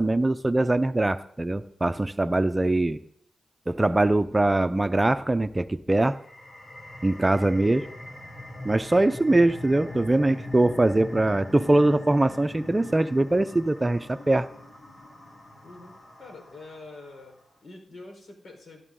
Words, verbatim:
também, mas eu sou designer gráfico, entendeu? Faço uns trabalhos aí. Eu trabalho para uma gráfica, né, que é aqui perto, em casa mesmo. Mas só isso mesmo, entendeu? Tô vendo aí o que que eu vou fazer para. Tu falou da tua formação, achei interessante, bem parecida, tá? A gente tá perto. Uhum. Cara, é... e de onde você, pe- você